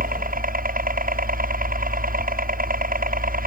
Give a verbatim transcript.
(no speech)